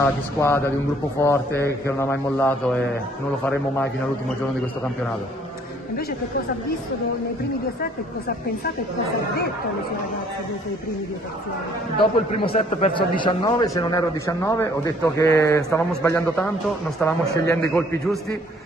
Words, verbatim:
di squadra, di un gruppo forte che non ha mai mollato e non lo faremo mai fino all'ultimo giorno di questo campionato. Invece che cosa ha visto nei primi due set e cosa ha pensato e cosa ha detto alle sue ragazze dopo i primi due set? Dopo il primo set perso a diciannove, se non ero a diciannove, ho detto che stavamo sbagliando tanto, non stavamo scegliendo i colpi giusti.